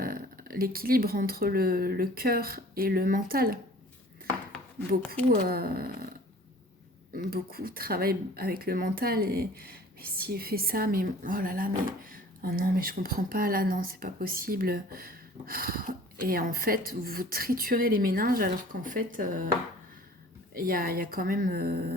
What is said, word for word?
l'équilibre entre le, le cœur et le mental. Beaucoup, euh, beaucoup travaillent avec le mental et mais s'il fait ça, mais oh là là, mais oh non, mais je comprends pas, là, non, c'est pas possible. Et en fait, vous triturez les méninges alors qu'en fait, il euh, y, a, y a quand même... Euh,